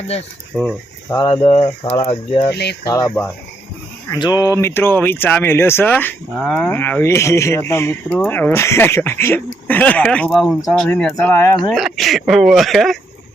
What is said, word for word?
દસ હમ સાડા દસ સાડા અગિયાર સાડા બાર જો મિત્રો હવે ચા મેલ્યો છે હા હવે મિત્રો ઊંચા ઊંચા આયા છે